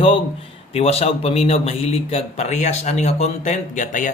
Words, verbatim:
Hog, tiwasa og paminaw, mahilig kag parehas ani nga content, gataya